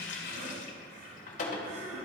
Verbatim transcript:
(no speech)